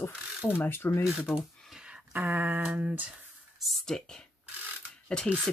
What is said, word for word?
almost removable, and stick. Adhesive